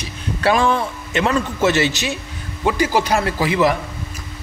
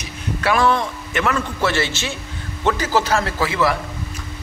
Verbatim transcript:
କାରଣ ଏମାନଙ୍କୁ କୁହାଯାଇଛି ଗୋଟିଏ କଥା ଆମେ କହିବା